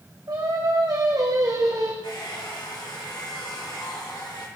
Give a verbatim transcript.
(no speech)